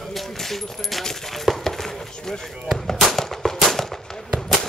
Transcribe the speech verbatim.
Swish.